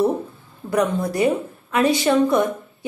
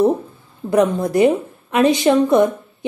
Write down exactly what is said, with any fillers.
ब्रह्मदेव आणि शंकर